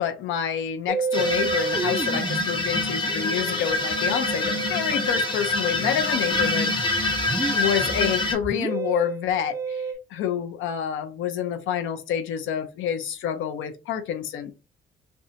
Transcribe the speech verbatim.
but my next door neighbor in the house that I just moved into three years ago with my fiance, the very first person we met in the neighborhood was a Korean War vet who uh, was in the final stages of his struggle with Parkinson.